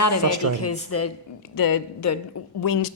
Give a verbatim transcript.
out of there because the the the wind